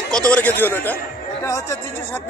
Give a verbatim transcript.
কত করে কেজি হলো এটা? এটা হচ্ছে তিনশো ষাট।